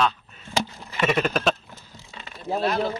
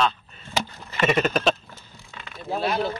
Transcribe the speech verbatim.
Yang